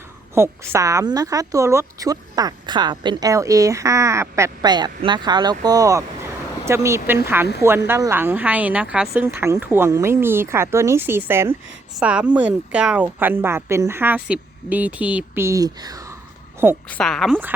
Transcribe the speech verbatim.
หกสามนะคะตัวรถชุดตักค่ะเป็น แอล เอ ห้าแปดแปดนะคะแล้วก็จะมีเป็นผานพวนด้านหลังให้นะคะซึ่งถังถ่วงไม่มีค่ะตัวนี้ สี่แสนสามหมื่นเก้าพัน บาทเป็นห้าสิบ ดี ที ปี หกสามค่ะ